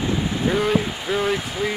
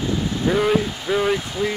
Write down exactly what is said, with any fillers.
Very, very clean.